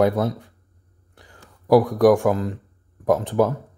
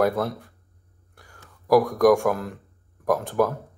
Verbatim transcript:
wavelength, or we could go from bottom to bottom.